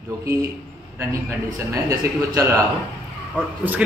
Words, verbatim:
जो कि running condition में है, जैसे कि वो चल रहा हो और उसके